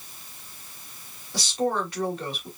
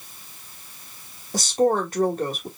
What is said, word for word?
A score of drill ghosts.